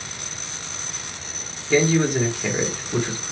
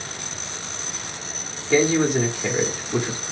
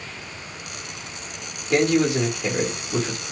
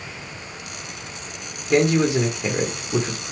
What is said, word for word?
Genji was in a carriage, which was